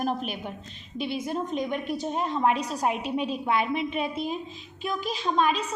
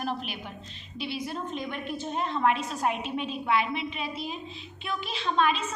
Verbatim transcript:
Of labour. Division of labour की जो है हमारी सोसाइटी में रिक्वायरमेंट रहती है, क्योंकि हमारी